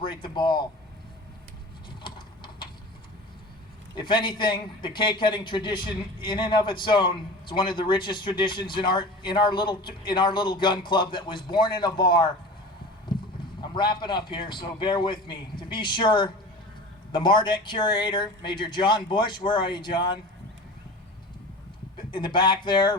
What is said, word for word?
break the ball. If anything, the cake cutting tradition, in and of its own, it's one of the richest traditions in our in our little in our little gun club that was born in a bar. I'm wrapping up here, so bear with me. To be sure, the Mardet curator, Major John Bush, where are you, John? In the back there.